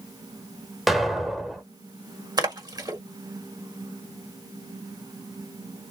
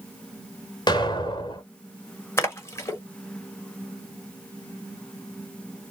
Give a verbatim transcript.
(no speech)